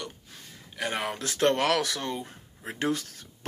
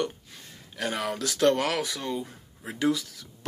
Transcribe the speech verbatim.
And um, this stuff also reduced